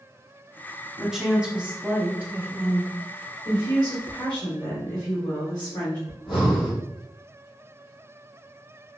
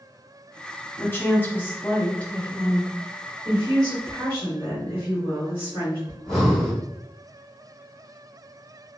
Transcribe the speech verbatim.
The chance was slight, if and infused with passion then, if you will, this friendship.